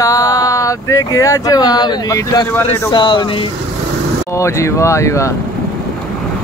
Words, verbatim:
आप देखिए जवाब नहीं डॉक्टर साहब नहीं। ओ जी वाह जी वाह।